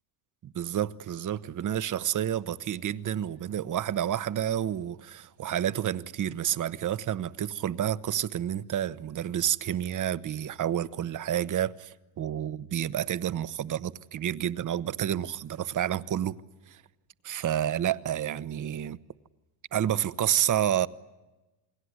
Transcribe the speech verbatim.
بالظبط بالظبط، بناء الشخصية بطيء جدا، وبدأ واحدة واحدة و... وحالاته كانت كتير. بس بعد كده لما بتدخل بقى قصة إن أنت مدرس كيمياء بيحول كل حاجة، وبيبقى تاجر مخدرات كبير جدا، أكبر تاجر مخدرات في العالم كله. فلا يعني قلبة في القصة.